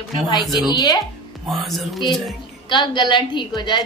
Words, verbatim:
अपने भाई के लिए का गला ठीक हो जाए।